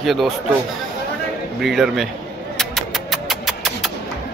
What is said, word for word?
ये दोस्तों ब्रीडर में